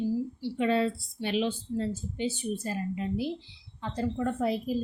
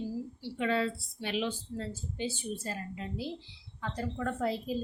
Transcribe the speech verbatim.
ఇక్కడ స్మెల్ వస్తుందని చెప్పేసి చూసారంటండి. అతను కూడా పైకి